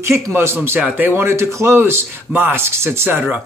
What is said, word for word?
kick Muslims out. They wanted to close mosques, et cetera.